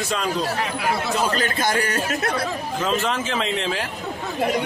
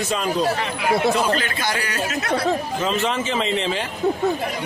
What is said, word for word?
इंसान को चॉकलेट खा रहे हैं रमजान के महीने में।